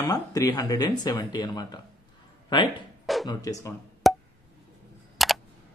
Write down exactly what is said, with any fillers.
Three hundred and seventy అనమాట. Right, note చేసుకోండి.